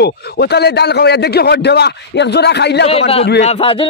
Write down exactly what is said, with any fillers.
ও তাহলে ডাল খাওয়া দেখি হট দেওয়া এক জোড়া খাইলা তোমার গরুয়ে